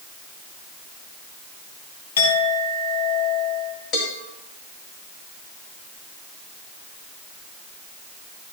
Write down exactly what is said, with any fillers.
(no speech)